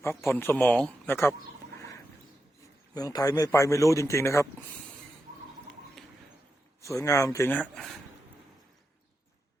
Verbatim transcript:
พักผ่อนสมองนะครับเมืองไทยไม่ไปไม่รู้จริงๆนะครับสวยงามจริงนะ